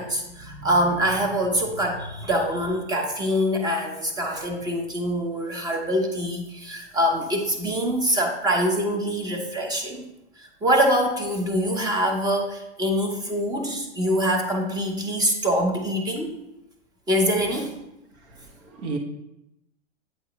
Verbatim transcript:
Um, I have also cut down on caffeine and started drinking more herbal tea. Um, it's been surprisingly refreshing. What about you? Do you have uh, any foods you have completely stopped eating? Is there any?